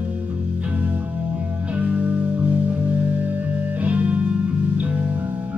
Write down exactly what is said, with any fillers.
(no speech)